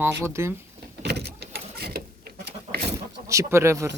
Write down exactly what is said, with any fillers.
води. Чи перевернути.